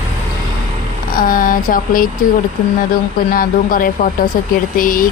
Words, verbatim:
chocolate കൊടുക്കുന്നതും പിന്നെ അതും കുറേ ഫോട്ടോസൊക്കെ എടുത്ത് ഈ